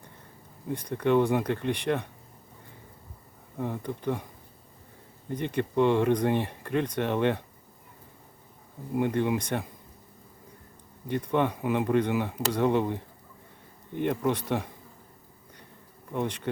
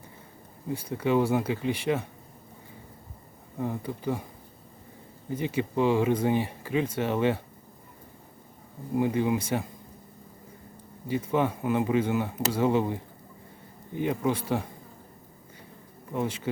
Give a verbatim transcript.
Ось така ознака кліща. Тобто не тільки погризані крильця, але ми дивимося, дітва, вона обрізана без голови. І я просто паличкою